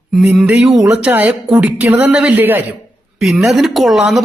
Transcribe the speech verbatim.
നിന്റെ ഈ ഊളച്ചായ കുടിക്കണത് തന്നെ വലിയ കാര്യം, പിന്നെ അതിന് കൊള്ളാന്ന്